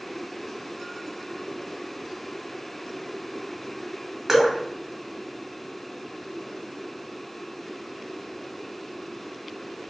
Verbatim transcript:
(no speech)